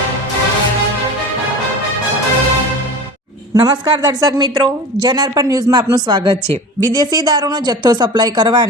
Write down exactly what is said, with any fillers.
નમસ્કાર દર્શક મિત્રો, જનાર્પણ ન્યૂઝમાં આપનું સ્વાગત છે। વિદેશી દારૂનો જથ્થો સપ્લાય કરવા